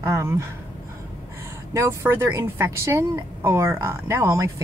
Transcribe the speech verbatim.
um, no further infection or, uh, now all my fingers